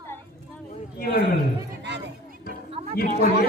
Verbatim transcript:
இவர்கள் இப்போ